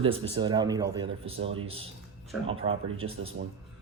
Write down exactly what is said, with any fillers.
This facility, I don't need all the other facilities sure. on property, just this one.